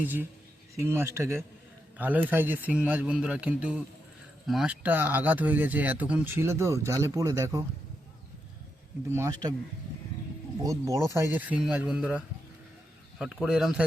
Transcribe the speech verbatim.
শিং মাছটাকে ভালোই সাইজের শিং মাছ বন্ধুরা, কিন্তু মাছটা আঘাত হয়ে গেছে, এতক্ষণ ছিল তো জালে পড়ে দেখো, কিন্তু মাছটা বহুত বড় সাইজের শিং মাছ বন্ধুরা, হট করে এরম সাইজ